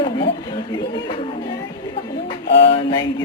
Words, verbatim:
Uh, nineteen